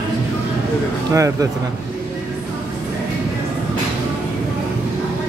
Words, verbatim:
ஆ எடுத்தாச்சுண்ணா.